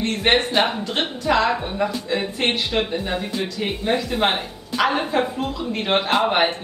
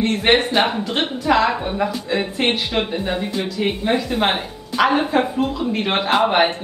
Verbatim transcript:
Wie selbst nach dem dritten Tag und nach äh, zehn Stunden in der Bibliothek möchte man alle verfluchen, die dort arbeiten.